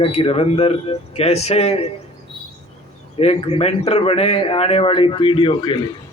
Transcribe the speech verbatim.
कि रविंदर कैसे एक मेंटर बने आने वाली पीढ़ियों के लिए।